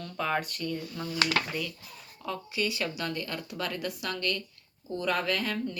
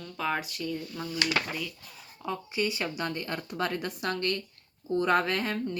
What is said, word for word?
ਪਾਠ ਛੇ ਮੰਗਲੀਕ ਦੇ ਔਖੇ ਸ਼ਬਦਾਂ ਦੇ ਅਰਥ ਬਾਰੇ ਦੱਸਾਂਗੇ। ਕੂੜਾ ਵਹਿਮ